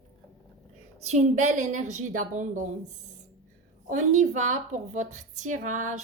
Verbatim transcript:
C'est une belle énergie d'abondance. On y va pour votre tirage